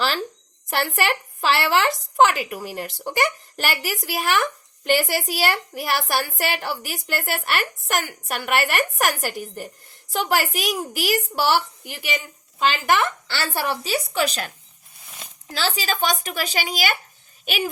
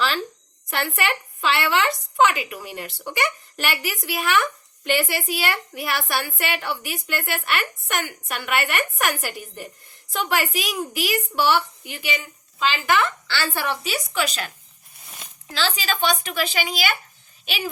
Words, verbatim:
on sunset five hours forty-two minutes. Okay, like this we have places here. We have sunset of these places and sun sunrise and sunset is there. So by seeing this box you can find the answer of this question. Now see the first question here. In